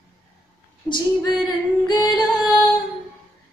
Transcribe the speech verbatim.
जीव रंगला